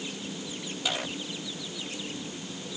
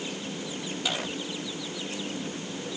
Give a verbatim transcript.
(no speech)